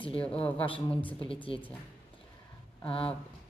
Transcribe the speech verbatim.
в вашем муниципалитете.